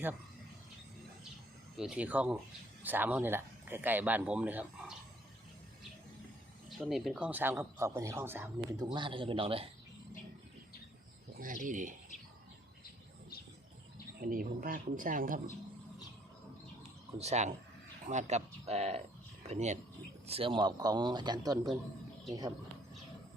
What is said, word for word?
ครับอยู่ที่คลองสามเขานี่แหละใกล้ๆบ้านผมเลยครับต้นนี้เป็นคลองสามครับออกไปในคลองสามนี่เป็นทุ่งนาเลยครับเป็นน้องเลยทุ่งนาที่ดีวันนี้ผมพาคุณสร้างครับคุณสร้างมากับเอ่อพเนียดเสือหมอบของอาจารย์ต้นเพื่อนนี่ครับ